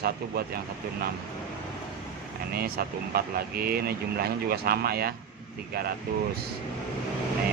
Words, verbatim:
satu buat yang satu enam. Nah, ini satu empat lagi, ini jumlahnya juga sama ya, tiga ratus. Nih